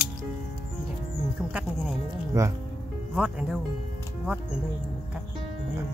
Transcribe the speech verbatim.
Mình không cắt như thế này nữa. Vâng. Vót ở đâu? Vót ở đây, cắt ở đây.